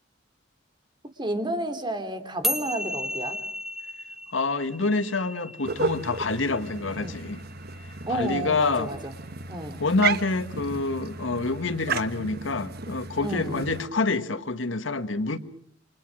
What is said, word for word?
혹시 인도네시아에 가볼 만한 데가 어디야? 아, 인도네시아 하면 보통은 다 발리라고 생각을 하지. 어, 맞아, 발리가 맞아. 응. 워낙에 그 어, 외국인들이 많이 오니까 어, 거기에 응. 완전히 특화돼 있어. 거기 있는 사람들이.